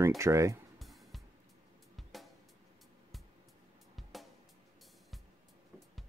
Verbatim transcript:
drink tray.